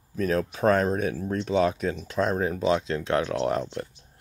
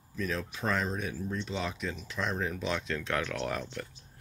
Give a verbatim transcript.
you know, primered it and reblocked it and primered it and blocked it and got it all out. But